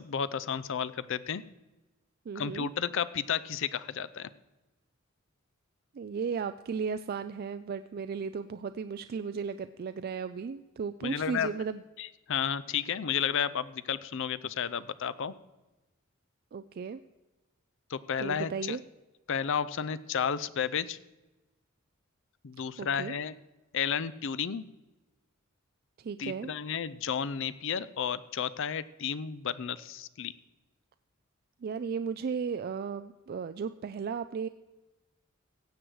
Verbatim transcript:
बहुत आसान सवाल कर देते हैं। हम्म कंप्यूटर का पिता किसे कहा जाता है? ये आपके लिए आसान है बट मेरे लिए तो बहुत ही मुश्किल मुझे लग लग रहा है अभी। तो मुझे पूछ लग रहा है लीजिए आप मतलब। हाँ हाँ, ठीक है, मुझे लग रहा है आप, आप विकल्प सुनोगे तो शायद आप बता पाओ। ओके। तो पहला तो है च, बताइए। पहला ऑप्शन है चार्ल्स बेबेज, दूसरा ओके। है एलन ट्यूरिंग, ठीक है। तीसरा है जॉन नेपियर और चौथा है टिम बर्नर्स-ली। यार ये मुझे अ, अ, जो पहला आपने